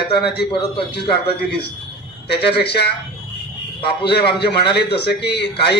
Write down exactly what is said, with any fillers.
येतानाची परत पंचवीस कागदाची लिस्ट त्याच्यापेक्षा बापूसाहेब आमचे म्हणाले तसं की काही